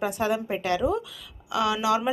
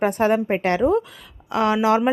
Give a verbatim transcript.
ప్రసాదం పెట్టారు. నార్మల్